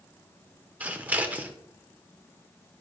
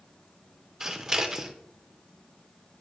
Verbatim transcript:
(no speech)